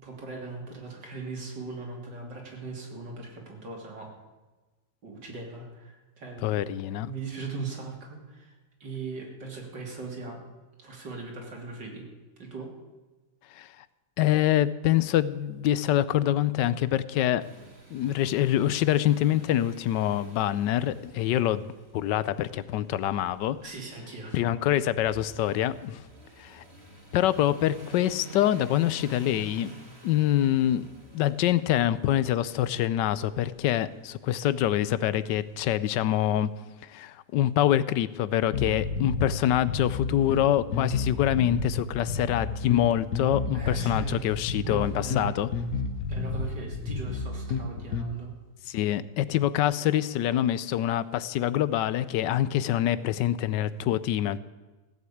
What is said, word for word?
Pomporella non poteva toccare nessuno, non poteva abbracciare nessuno perché appunto se no uccideva. Cioè, Poverina. mi è dispiaciuto un sacco e penso che questo sia forse uno dei miei personaggi preferiti. Il tuo? Eh, penso di essere d'accordo con te anche perché rec- è uscita recentemente nell'ultimo banner e io l'ho pullata perché appunto l'amavo, Sì, sì, anch'io. prima ancora di sapere la sua storia. Però proprio per questo, da quando è uscita lei, mh, la gente ha un po' iniziato a storcere il naso perché su questo gioco devi sapere che c'è, diciamo, un power creep, ovvero che un personaggio futuro quasi sicuramente surclasserà di molto un personaggio che è uscito in passato. È una cosa che ti giuro sto straodiando. Sì, è tipo Castoris, le hanno messo una passiva globale che anche se non è presente nel tuo team,